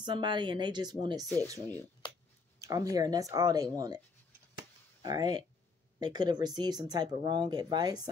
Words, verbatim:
somebody and they just wanted sex from you. I'm hearing that's all they wanted. All right. They could have received some type of wrong advice.